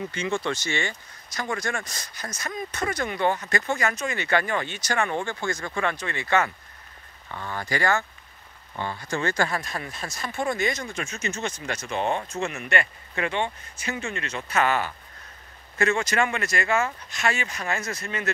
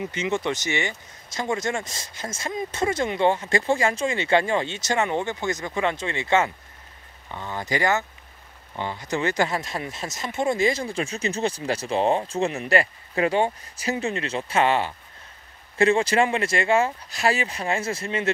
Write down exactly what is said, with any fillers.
빈 곳 도시. 참고로 저는 한 삼 퍼센트 정도, 한 백 포기 안쪽이니까요. 이천오백 포기에서 백 퍼센트 안쪽이니까, 아, 대략, 어, 하여튼, 웨이트 한, 한, 한 삼 퍼센트 내 정도 좀 죽긴 죽었습니다. 저도 죽었는데, 그래도 생존율이 좋다. 그리고 지난번에 제가 하입 항아에서 설명드린